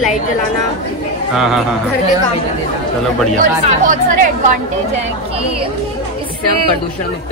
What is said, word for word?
Light जलाना, हाँ हाँ हाँ घर के काम। चलो बढ़िया। बहुत सारे एडवांटेज है कि इससे प्रदूषण